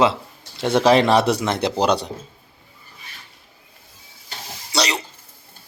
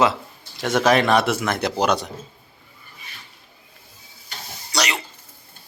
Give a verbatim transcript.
पा त्याचं काय नादच नाही त्या पोराचा. नाही